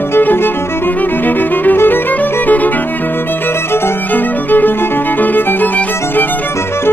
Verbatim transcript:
(no speech)